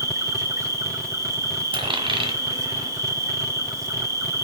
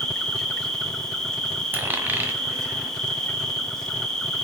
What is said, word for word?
(no speech)